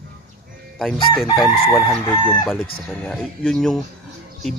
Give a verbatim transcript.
times ten times one hundred yung balik sa kanya. Yun yung